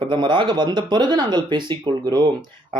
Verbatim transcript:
பிரதமராக வந்த பிறகு நாங்கள் பேசிக்கொள்கிறோம்.